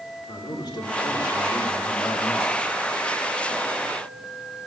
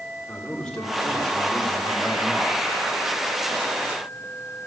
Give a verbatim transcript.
Hallo, Mister